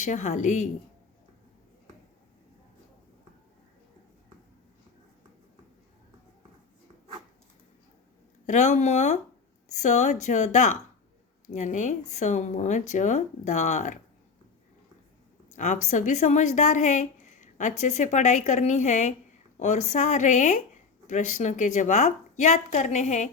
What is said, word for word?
खुशहाली। रमसजदा यानी समझदार। आप सभी समझदार हैं, अच्छे से पढ़ाई करनी है और सारे प्रश्न के जवाब याद करने हैं।